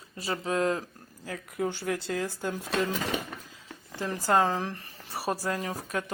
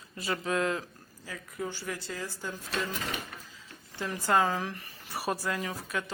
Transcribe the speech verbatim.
żeby, jak już wiecie, jestem w tym, w tym całym wchodzeniu w keto